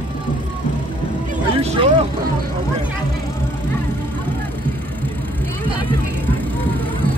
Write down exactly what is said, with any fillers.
Are you sure? Okay.